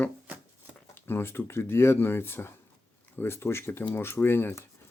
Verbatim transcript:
Ось тут від'єднується. Листочки ти можеш виняти